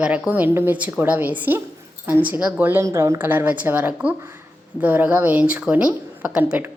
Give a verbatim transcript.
వరకు ఎండుమిర్చి కూడా వేసి మంచిగా గోల్డెన్ బ్రౌన్ కలర్ వచ్చే వరకు దోరగా వేయించుకొని పక్కన పెట్టు